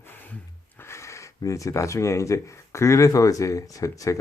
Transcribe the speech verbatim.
근데 이제 나중에 이제 그래서 이제 제, 제가